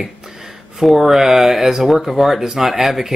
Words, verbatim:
For uh, as a work of art does not advocate